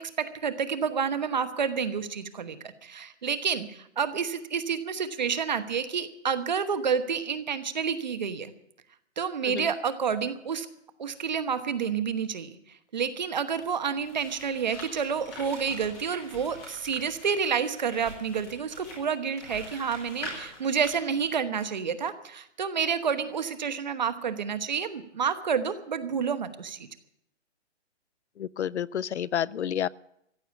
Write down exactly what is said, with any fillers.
Expect करते हैं कि भगवान हमें माफ़ कर देंगे उस चीज़ को लेकर। लेकिन अब इस इस चीज़ में सिचुएशन आती है कि अगर वो गलती इंटेंशनली की गई है, तो हुँ, मेरे हुँ। अकॉर्डिंग उस उसके लिए माफ़ी देनी भी नहीं चाहिए। लेकिन अगर वो अनइंटेंशनली है कि चलो हो गई गलती और वो सीरियसली रियलाइज़ कर रहा है अपनी गलती को, उसको पूरा गिल्ट है कि हाँ, मैंने मुझे ऐसा नहीं करना चाहिए था, तो मेरे अकॉर्डिंग उस सिचुएशन में माफ़ कर देना चाहिए। माफ़ कर दो बट भूलो मत उस चीज़ को। बिल्कुल, बिल्कुल सही बात बोली आप।